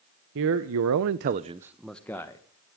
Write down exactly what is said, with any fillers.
Here your own intelligence must guide.